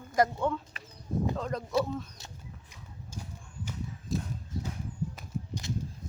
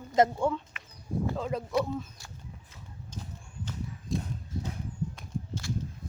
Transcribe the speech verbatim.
Dagom. So, dagom.